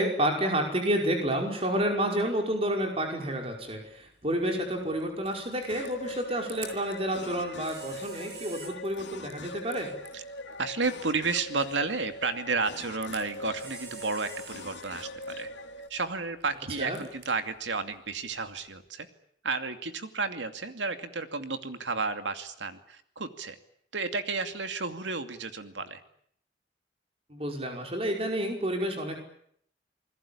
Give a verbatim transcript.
পার্কে হাঁটতে গিয়ে দেখলাম শহরের মাঝেও নতুন ধরনের পাখি দেখা যাচ্ছে। পরিবেশ এত পরিবর্তন আসছে দেখে ভবিষ্যতে আসলে প্রাণীদের আচরণ বা গঠনে কি অদ্ভুত পরিবর্তন দেখা যেতে পারে? আসলে পরিবেশ বদলালে প্রাণীদের আচরণ আর এই গঠনে কিন্তু বড় একটা পরিবর্তন আসতে পারে। শহরের পাখি আচ্ছা। এখন কিন্তু আগের চেয়ে অনেক বেশি সাহসী হচ্ছে। আর কিছু প্রাণী আছে যারা কিন্তু এরকম নতুন খাবার বাসস্থান খুঁজছে। তো এটাকেই আসলে শহুরে অভিযোজন বলে। বুঝলাম, আসলে ইদানিং পরিবেশ অনেক